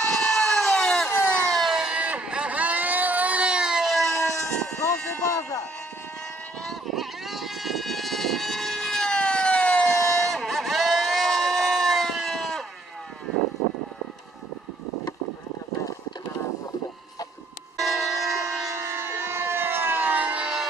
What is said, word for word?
Żądzy baza!